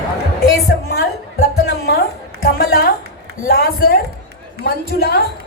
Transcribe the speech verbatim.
ஏசம்மாள், ரத்தனம்மா, கமலா, லாசர், மஞ்சுளா,